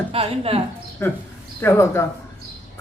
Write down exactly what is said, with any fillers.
Ah, ganda. Tawa ka.